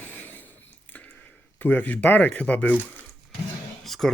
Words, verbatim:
Tu jakiś barek chyba był. Skoro